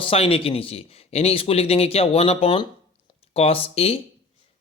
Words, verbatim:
sign ए के नीचे, यानी इसको लिख देंगे क्या, वन अपॉन कॉस ए